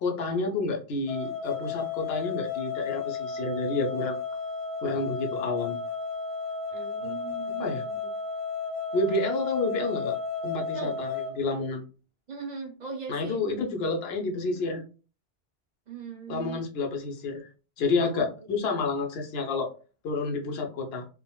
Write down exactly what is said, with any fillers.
kotanya tuh nggak di eee, pusat kotanya nggak di daerah pesisir, jadi ya kurang kurang begitu awam. Apa ya, Mmm. W B L tahu W B L nggak, Kak? Tempat Tahu. wisata yang di Lamongan. Mhm mhm. Oh, iya Nah itu sih. itu juga letaknya di pesisir. Mmm. Lamongan sebelah pesisir. Jadi agak Oh. susah malah ngaksesnya kalau turun di pusat kota.